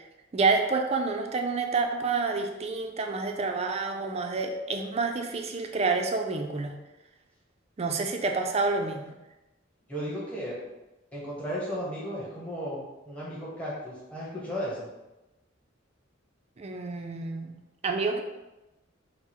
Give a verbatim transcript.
Ya después cuando uno está en una etapa distinta, más de trabajo, más de, es más difícil crear esos vínculos. No sé si te ha pasado lo mismo. Yo digo que encontrar esos amigos es como un amigo cactus. ¿Has escuchado de eso? Mm, amigo,